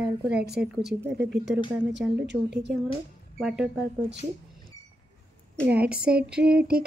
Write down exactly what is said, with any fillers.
park को right side को जीव ए भीतर को आम चलू जो कि आम वाटर पार्क अच्छी राइट साइड रे ठीक